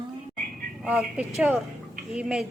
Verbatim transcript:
Picture image